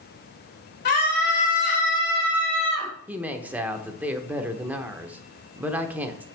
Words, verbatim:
He makes out that they are better than ours, but I can't